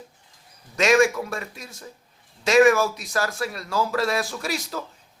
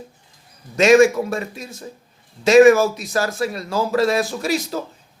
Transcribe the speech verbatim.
debe convertirse, debe bautizarse en el nombre de Jesucristo